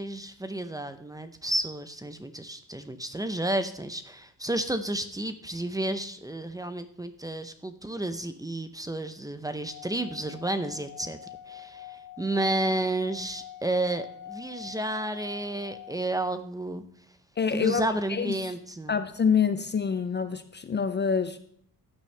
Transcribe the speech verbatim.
tens variedade, não é? De pessoas, tens muitos, tens muitos estrangeiros, tens pessoas de todos os tipos e vês uh, realmente muitas culturas e, e pessoas de várias tribos urbanas e etcétera. Mas uh, viajar é, é algo que é, nos abre a mente. Abre a mente, sim, novas, novas